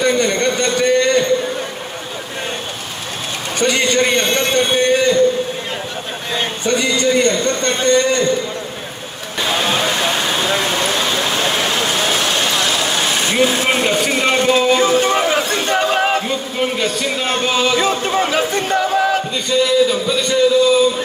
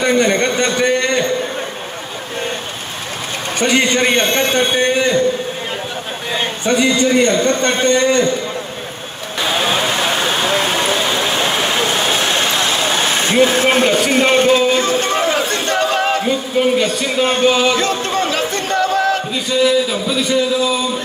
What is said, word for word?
അങ്ങനെ കത്തട്ടെ, സജി ചെറിയ കത്തട്ടെ, സജി ചെറിയ കത്തട്ടെ. യൂത്ത് കോൺഗ്രസ് സിന്ദാബാദ്, യൂത്ത് കോൺഗ്രസ് സിന്ദാബാദ്, യൂത്ത് കോൺഗ്രസ് സിന്ദാബാദ്. പ്രതിഷേധം പ്രതിഷേധം